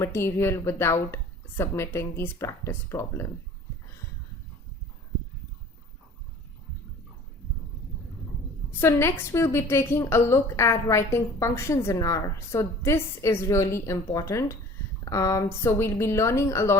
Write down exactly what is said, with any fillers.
material without submitting these practice problems. So next we'll be taking a look at writing functions in R. So this is really important. Um, so we'll be learning a lot